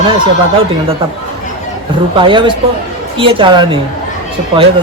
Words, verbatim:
Karena siapa tahu dengan tetap berupaya wis kok piye carane supaya